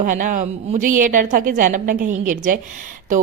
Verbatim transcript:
है ना, मुझे ये डर था कि ज़ैनब ना कहीं गिर जाए। तो